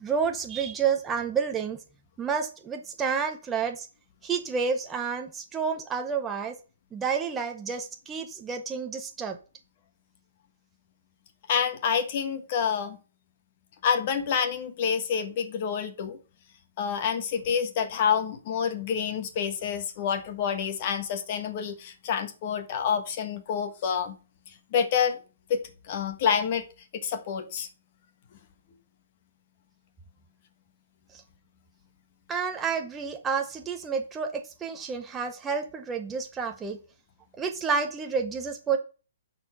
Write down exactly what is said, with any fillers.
Roads, bridges, and buildings must withstand floods, heat waves, and storms, otherwise, daily life just keeps getting disturbed. And I think uh, urban planning plays a big role too. Uh, and cities that have more green spaces, water bodies, and sustainable transport option cope uh, better with uh, climate it supports. And I agree, our city's metro expansion has helped reduce traffic, which slightly reduces pollution